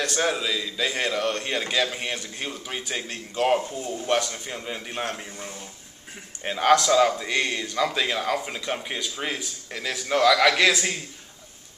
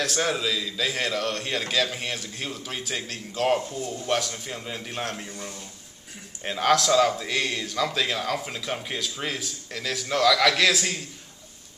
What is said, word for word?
Saturday, they had a uh, he had a gap in hands. He was a three technique and guard pull. We watching the film in the D-line meeting room, and I shot off the edge, and I'm thinking I'm finna come catch Chris. And it's no, I, I guess he